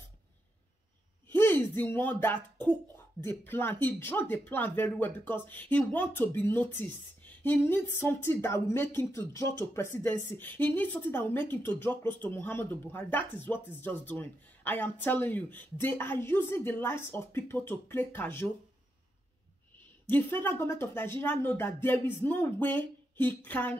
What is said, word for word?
He is the one that cooked the plan. He drew the plan very well because he wants to be noticed. He needs something that will make him to draw to presidency. He needs something that will make him to draw close to Muhammadu Buhari. That is what he's just doing. I am telling you, they are using the lives of people to play casual. The federal government of Nigeria know that there is no way he can